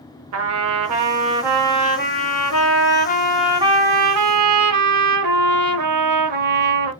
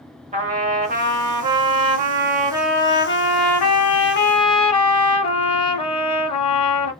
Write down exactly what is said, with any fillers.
(no speech)